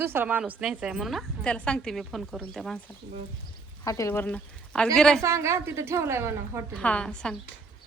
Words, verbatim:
दुसरा माणूस न्यायचा आहे म्हणून ना त्याला सांगते मी फोन करून त्या माणसाला हॉटेलवरनं आज गिराय सांगा तिथं ठेवलाय म्हणा हॉटेल हा सांग